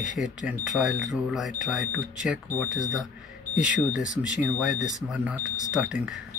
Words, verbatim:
hit and trial rule. I try to check what is the issue this machine, why this one not starting.